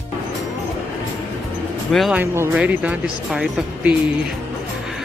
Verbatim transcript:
Well, I'm already done despite of the